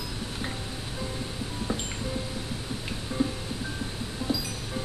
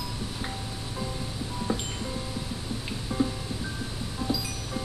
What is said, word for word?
(no speech)